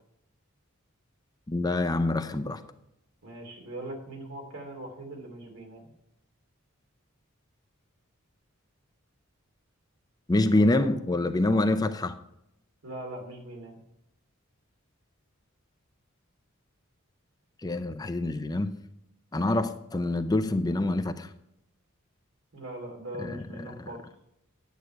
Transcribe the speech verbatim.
لا يا عم، رخم براحتك. ماشي، بيقول لك مين هو الكائن الوحيد اللي مش بينام؟ مش بينام ولا بينام وعينيه فاتحة؟ لا لا، مش بينام. الكائن الوحيد اللي مش بينام. انا اعرف ان الدولفين بينام وعينيه فاتحة. لا لا، ده مش بينام آه، خالص.